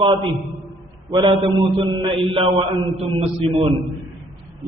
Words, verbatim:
ولا تموتن إلا وأنتم مسلمون